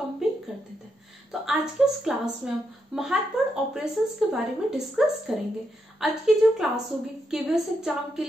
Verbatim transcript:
भी करते थे। तो आज के इस क्लास में हम महत्वपूर्ण ऑपरेशंस के बारे में डिस्कस करेंगे। आज की जो क्लास होगी केवीएस एग्जाम के